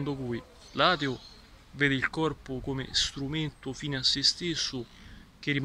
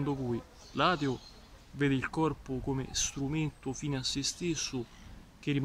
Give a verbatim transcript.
secondo cui l'ateo vede il corpo come strumento fine a se stesso